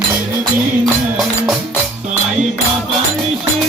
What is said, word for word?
Sai Baba